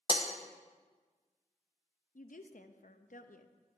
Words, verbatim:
You do stand firm, don't you?